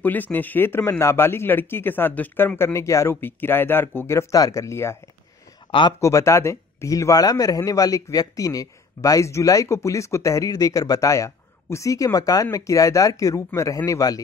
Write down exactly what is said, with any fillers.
Police ने क्षेत्र में नाबालिग लड़की के साथ दुष्कर्म करने के आरोपी किराएदार को गिरफ्तार कर लिया है। आपको बता दें, भीलवाड़ा में रहने वाले एक व्यक्ति ने बाईस जुलाई को पुलिस को तहरीर देकर बताया उसी के मकान में किराएदार के रूप में रहने वाले